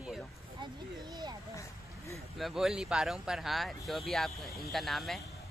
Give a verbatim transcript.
मैं बोल नहीं पा रहा हूँ, पर हाँ जो भी आप इनका नाम है